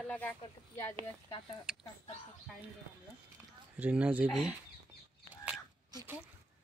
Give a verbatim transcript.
लगा करके प्याज व्याज काट काट करके खाएंगे हम लोग। रीना जी भी ठीक है।